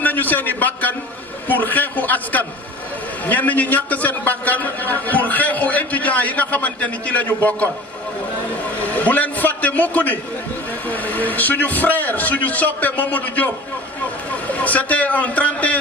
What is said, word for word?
nañu seeni bakkan pour xeexu askan ñenn ñi ñàkk seen bakkan pour xeexu étudiants yi nga xamante ni ci la ñu bokkoon bu leen fàtte mukk ni suñu frère suñu soppe Mamadou Diop c'était un trente et un